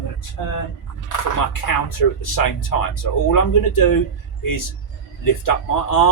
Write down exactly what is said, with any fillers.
I'm going to turn for my counter at the same time. So all I'm going to do is lift up my arm.